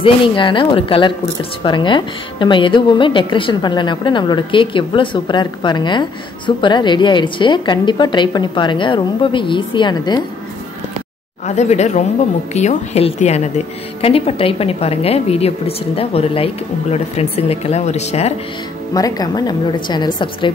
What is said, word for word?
டிசைனிங்கான ஒரு கலர் கொடுத்துருச்சு பாருங்கள். நம்ம எதுவுமே டெக்கரேஷன் பண்ணலன்னா கூட நம்மளோட கேக் எவ்வளோ சூப்பராக இருக்குது பாருங்கள். சூப்பராக ரெடி ஆகிடுச்சு. கண்டிப்பாக ட்ரை பண்ணி பாருங்கள். ரொம்பவே ஈஸியானது, அதை விட ரொம்ப முக்கியம் ஹெல்த்தியானது. கண்டிப்பாக ட்ரை பண்ணி பாருங்கள். வீடியோ பிடிச்சிருந்தா ஒரு லைக், உங்களோட ஃப்ரெண்ட்ஸுங்களுக்கெல்லாம் ஒரு ஷேர், மறக்காமல் நம்மளோட சேனல் சப்ஸ்கிரைப்